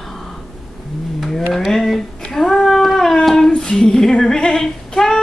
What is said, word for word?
Here it comes, here it comes.